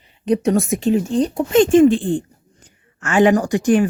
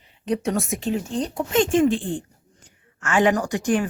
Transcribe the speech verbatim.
جبت نص كيلو دقيق، كوبايتين دقيق على نقطتين